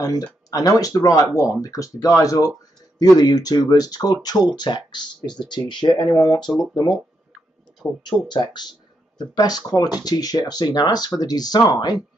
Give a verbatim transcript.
and I know it's the right one because the guys up, the other YouTubers, it's called Tultex is the t-shirt. Anyone want to look them up? It's called Tultex. The best quality t-shirt I've seen. Now as for the design,